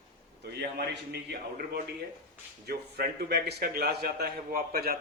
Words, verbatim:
तो ये हमारी चिमनी की आउटर बॉडी है। जो फ्रंट टू बैक इसका ग्लास जाता है वो आपका जाता